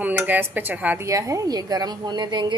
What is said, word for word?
हमने गैस पे चढ़ा दिया है, ये गर्म होने देंगे।